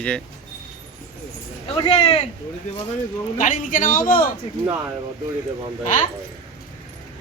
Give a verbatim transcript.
যে গাড়ি নিচে নামাবো না, দড়িতে বাঁধা।